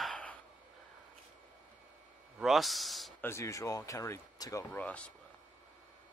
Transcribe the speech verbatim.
Russ, as usual. Can't really take out Russ.